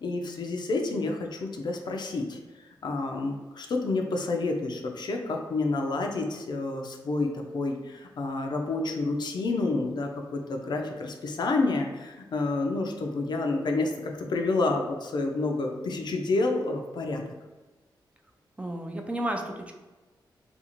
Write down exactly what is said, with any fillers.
И в связи с этим я хочу тебя спросить, ам, что ты мне посоветуешь вообще, как мне наладить э, свой такой а, рабочую рутину, да, какой-то график расписания, э, ну, чтобы я наконец-то как-то привела вот свои много тысячу дел э, в порядок. М, я понимаю, что ты